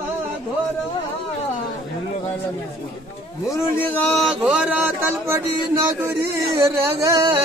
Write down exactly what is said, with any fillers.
मुरली का घोरा तलपटी नगरी रह गए।